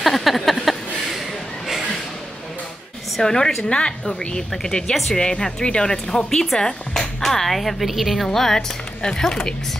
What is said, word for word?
So in order to not overeat like I did yesterday and have three donuts and a whole pizza, I have been eating a lot of healthy things.